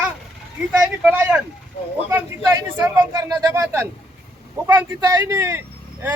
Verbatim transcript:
Kita ini pelayan, bukan kita ini sambang karena jabatan, bukan kita ini